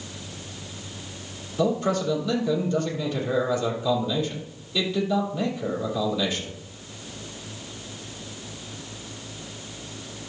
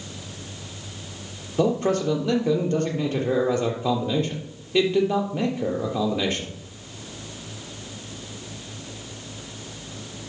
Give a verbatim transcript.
Though President Lincoln designated her as a combination, it did not make her a combination.